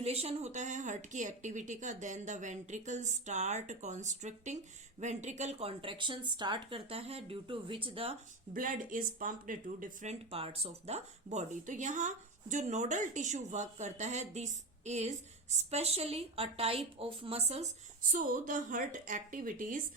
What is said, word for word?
Stimulation होता है heart की एक्टिविटी का, then the ventricle start कॉन्स्ट्रिक्टिंग, ventricle contraction start करता है, due to which the blood is pumped to different parts of the body. तो यहाँ जो नोडल टिश्यू वर्क करता है, this is specially a type of muscles, so the heart activities